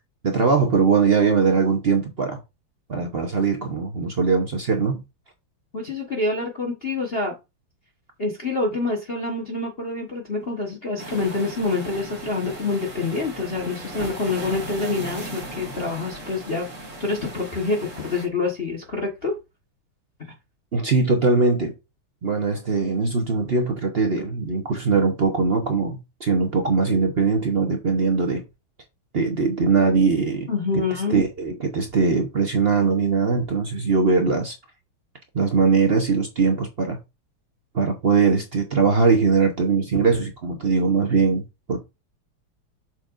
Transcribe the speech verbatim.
de trabajo, pero bueno, ya, ya me dará algún tiempo para, para, para salir como, como solíamos hacer, ¿no? Oye, eso quería hablar contigo, o sea, es que la última vez que hablamos, yo no me acuerdo bien, pero tú me contaste que básicamente en ese momento ya estás trabajando como independiente, o sea, no estás trabajando con alguna empresa ni nada, sino que trabajas pues ya, tú eres tu propio jefe, por decirlo así, ¿es correcto? Sí, totalmente. Bueno, este, en este último tiempo traté de, de incursionar un poco, ¿no? Como siendo un poco más independiente y no dependiendo de, de, de, de nadie que te Ujú. esté, que te esté presionando ni nada. Entonces yo ver las, las maneras y los tiempos para, para poder este, trabajar y generar también mis ingresos. Y como te digo, más bien por